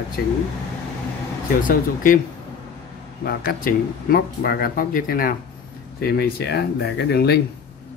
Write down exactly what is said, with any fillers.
chỉnh chiều sâu trụ kim và cắt chỉnh móc và gạt móc như thế nào thì mình sẽ để cái đường link